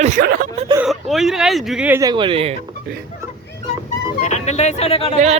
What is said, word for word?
ওই গাইস ঢুকে গেছে একবারে হ্যান্ডেলটা এই সাইডে কাটা